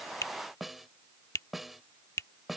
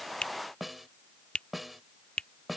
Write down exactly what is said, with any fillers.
(no speech)